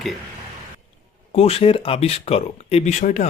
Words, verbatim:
কে? কোষের আবিষ্কারক এই বিষয়টা